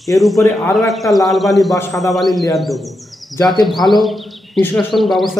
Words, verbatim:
এর উপরে আরও একটা লাল বালি বা সাদা বালির লেয়ার দেবো, যাতে ভালো নিষ্কাশন ব্যবস্থা